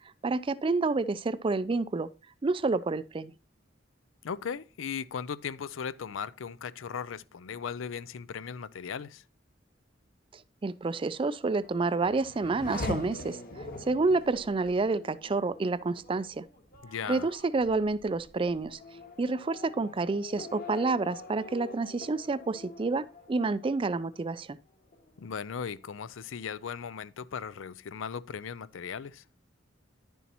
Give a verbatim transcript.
para que aprenda a obedecer por el vínculo, no solo por el premio. Ok, ¿y cuánto tiempo suele tomar que un cachorro responda igual de bien sin premios materiales? El proceso suele tomar varias semanas o meses, según la personalidad del cachorro y la constancia. Ya. Reduce gradualmente los premios y refuerza con caricias o palabras para que la transición sea positiva y mantenga la motivación. Bueno, ¿y cómo sé si ya es buen momento para reducir más los premios materiales?